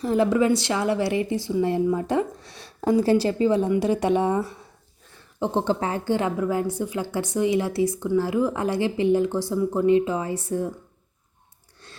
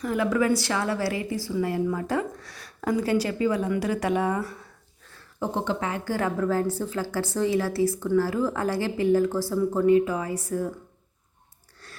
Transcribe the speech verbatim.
Rubber bands చాలా varieties ఉన్నాయన్నమాట. అందుకని చెప్పి వాళ్ళందరూ తలా ఒక్కొక్క ప్యాక్ రబ్బర్ బ్యాండ్స్, ఫ్లక్కర్స్ ఇలా తీసుకున్నారు. అలాగే పిల్లల కోసం కొన్ని టాయ్స్,